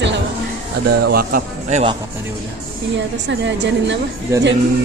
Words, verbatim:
Ada wakaf, eh wakaf tadi udah. Iya, terus ada janin apa? Janin, janin